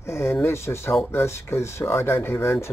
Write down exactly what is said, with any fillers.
And let's just halt this because I don't have internet.